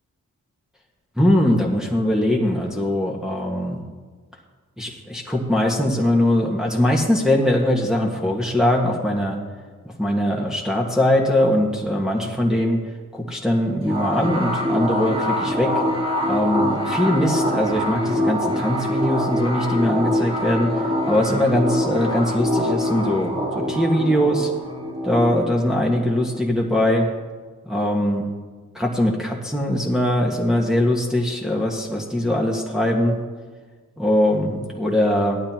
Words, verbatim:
Hm, da muss ich mal überlegen. Also, ähm, ich, ich gucke meistens immer nur, also meistens werden mir irgendwelche Sachen vorgeschlagen auf meiner, auf meiner Startseite und äh, manche von denen gucke ich dann mir mal an und andere klicke ich weg. Ähm, viel Mist, also ich mag diese ganzen Tanzvideos und so nicht, die mir angezeigt werden. Aber was immer ganz, äh, ganz lustig ist, sind so, so Tiervideos. Da, da sind einige lustige dabei. Ähm, Gerade so mit Katzen ist immer, ist immer sehr lustig, äh, was, was die so alles treiben. Ähm, oder